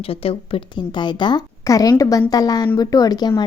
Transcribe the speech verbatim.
ಜೊತೆ ಉಪ್ಪಿಟ್ಟು ತಿಂತಾ ಇದ್ದ. ಕರೆಂಟ್ ಬಂತಲ್ಲ ಅಂದ್ಬಿಟ್ಟು ಅಡುಗೆ ಮಾಡಿ